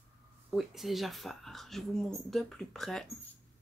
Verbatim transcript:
Oui, c'est Jafar. Je vous montre de plus près.